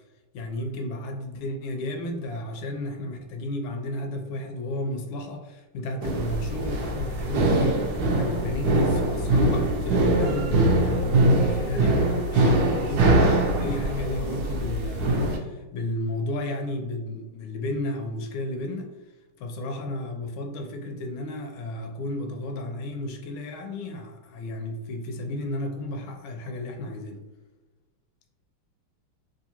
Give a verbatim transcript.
يعني يمكن بعدي الدنيا جامد عشان احنا محتاجين يبقى عندنا هدف واحد، وهو المصلحة بتاعت الشغل اللي احنا محتاجين ننجز في أسرع وقت. من خلال الشغل أو أي حاجة ليها علاقة بال- بالموضوع، يعني بال- اللي بينا أو المشكلة اللي بينا. فبصراحة أنا بفضل فكرة إن أنا آه، أكون بتغاضى عن أي مشكلة، يعني ع- يعني في في سبيل إن أنا أكون بحقق الحاجة اللي احنا عايزينها.